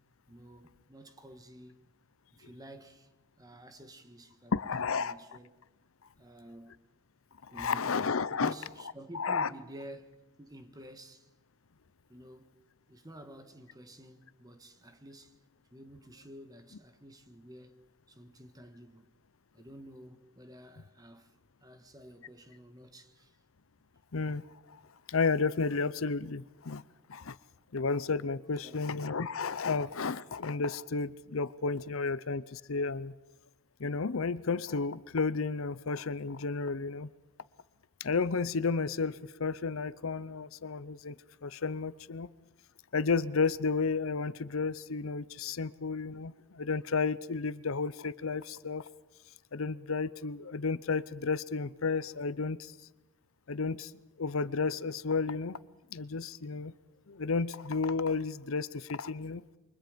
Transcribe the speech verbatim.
you know, not cozy. If you like uh, accessories, you can put it on as well. Uh, you know, because some people will be there to impress. You know, it's not about impressing, but at least to be able to show that at least you wear something tangible. I don't know whether I've answered your question or not. Mm. Oh, yeah, definitely, absolutely. You've answered my question. I've understood your point, you know, you're trying to say. And, you know, when it comes to clothing and fashion in general, you know, I don't consider myself a fashion icon or someone who's into fashion much, you know. I just dress the way I want to dress, you know, which is simple, you know. I don't try to live the whole fake life stuff. I don't try to I don't try to dress to impress. I don't I don't overdress as well, you know. I just, you know, I don't do all this dress to fit in, you know.